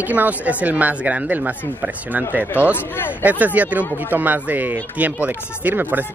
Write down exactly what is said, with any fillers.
Mickey Mouse es el más grande, el más impresionante de todos. Este sí ya tiene un poquito más de tiempo de existir, me parece